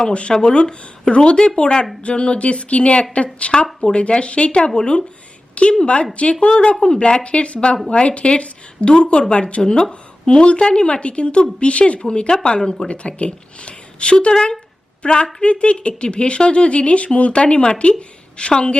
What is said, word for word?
সমস্যা বলুন, রোদে পড়ার জন্য যে স্কিনে একটা ছাপ পড়ে যায় সেইটা বলুন, কিংবা যে কোনো রকম ব্ল্যাক হেডস বা হোয়াইট হেডস দূর করবার জন্য মুলতানি মাটি কিন্তু বিশেষ ভূমিকা পালন করে থাকে। সুতরাং প্রাকৃতিক একটি ভেষজ জিনিস মুলতানি মাটি সঙ্গে